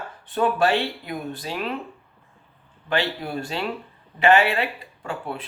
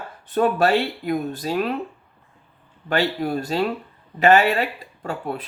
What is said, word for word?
So by using by using direct proportion